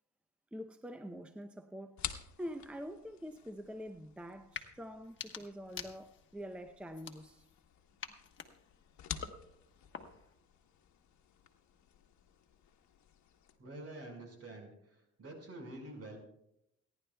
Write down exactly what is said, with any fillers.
looks for emotional support. And I don't think he's physically that strong to face all the real life challenges. Well, I understand. That's a really well.